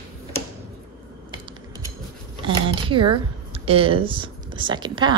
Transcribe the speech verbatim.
And here is the second pass.